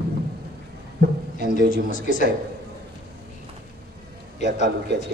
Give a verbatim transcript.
ज्ञानदेवजी म्हस्के साहेब या तालुक्याचे